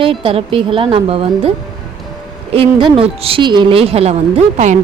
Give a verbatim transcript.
தெரப்பிகளாக நம்ம வந்து இந்த நொச்சி இலைகளை வந்து பயன்